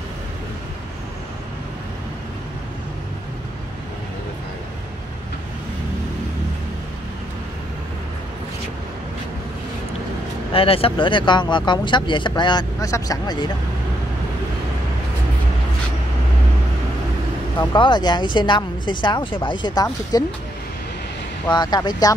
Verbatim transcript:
Đây đây sắp lửa nè con, và con muốn sắp về sắp lại ơn, nó sắp sẵn là vậy đó. Còn có là dàn i xê năm, i xê sáu, i xê bảy, i xê tám, i xê chín và K bảy trăm.